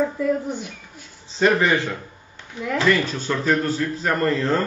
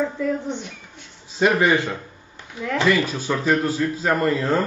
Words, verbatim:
Sorteio dos V I Ps. Cerveja. Né? Gente, o sorteio dos V I Ps é amanhã.